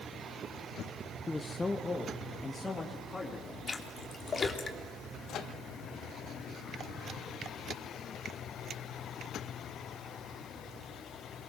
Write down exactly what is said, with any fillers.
He was so old and so much a part of it.